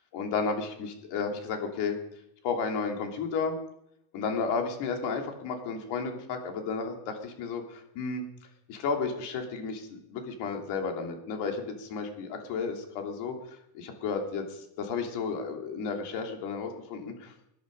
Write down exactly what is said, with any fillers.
Und dann habe ich mich äh, habe ich gesagt: „Okay, ich brauche einen neuen Computer.“ Und dann habe ich's mir erst mal einfach gemacht und Freunde gefragt, aber danach dachte ich mir so: „Hm, ich glaube, ich beschäftige mich s wirklich mal selber damit“, ne? Weil ich habe jetzt zum Beispiel aktuell ist es grade so, ich habe gehört jetzt das habe ich so, äh, in der Recherche dann herausgefunden